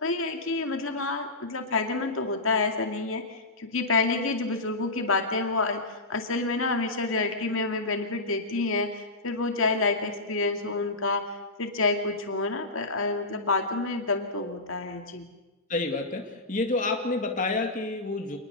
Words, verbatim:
वही है कि मतलब हाँ, मतलब फ़ायदेमंद तो होता है, ऐसा नहीं है, क्योंकि पहले के जो बुज़ुर्गों की बातें हैं, वो अ, असल में ना हमेशा रियलिटी में हमें बेनिफिट देती हैं। फिर वो चाहे लाइफ़ एक्सपीरियंस हो उनका, फिर चाहे कुछ हो, है ना? प अ, मतलब बातों में दम तो होता है। जी। सही बात है। ये जो आपने बताया कि वो जो